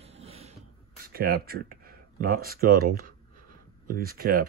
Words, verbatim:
He's captured. Not scuttled, but he's captured.